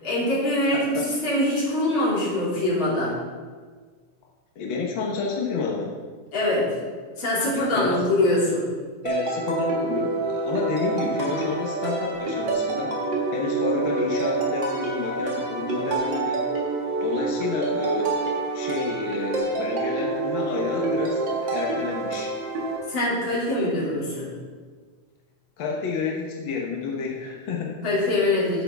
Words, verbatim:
Entegre yönetim sistemi hiç kurulmamış mı firmada? E, benim şu anda çalıştığım firmada mı? Evet. Sen sıfırdan mı Evet. kuruyorsun? Evet, sıfırdan kuruyorum. Ama dediğim gibi firma şu anda startup aşamasında. Henüz fabrika inşaatında yapıyoruz, makine kurulduğu devam ediyor. Dolayısıyla e, şey, e, belgelendirme ayağı biraz ertelenmiş. Sen kalite müdürü müsün? Kalite yöneticisi diyelim, müdür değil. Kalite yöneticisi.